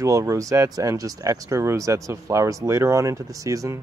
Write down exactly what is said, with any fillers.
rosettes and just extra rosettes of flowers later on into the season.